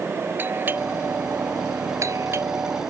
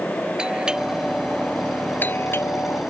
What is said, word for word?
(no speech)